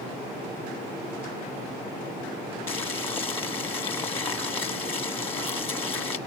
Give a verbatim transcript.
(no speech)